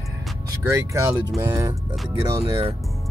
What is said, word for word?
Straight college, man. Got to get on there.